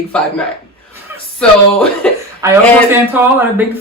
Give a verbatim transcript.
five nine. So I also and, stand tall at a big